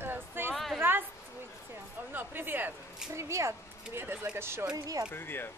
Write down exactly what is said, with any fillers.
Say здравствуйте. Oh no, привет. Привет. Привет is like a short. Привет. Привет.